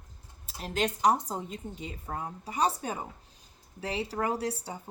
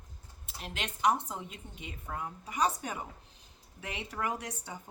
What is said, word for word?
And this also you can get from the hospital. They throw this stuff